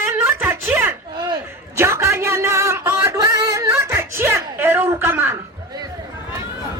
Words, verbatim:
not a chiel. Jokanya nam odwa not a chiel. Eru kamano.